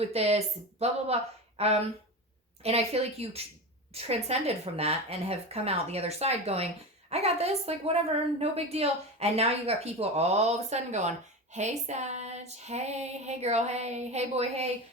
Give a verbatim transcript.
with this, blah, blah, blah. Um, and I feel like you tr- transcended from that and have come out the other side going, I got this, like, whatever, no big deal. And now you got people all of a sudden going, hey, Sag, hey, hey, girl, hey, hey, boy, hey.